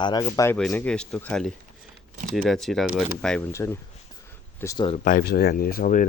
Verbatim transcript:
धाराको पाइप होइन कि यस्तो खाली चिरा चिरा गर्ने पाइप हुन्छ नि त्यस्तोहरू पाइप छ यहाँनिर सबै